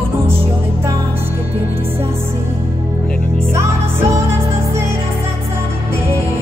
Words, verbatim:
Conosci le tasche piene di sassi. Sono sola stasera senza di te.